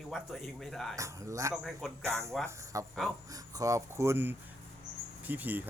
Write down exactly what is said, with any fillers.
วัดตัวเองไม่ได้ต้องให้คนกลางวัดครับเอ้าขอบคุณพี่ผี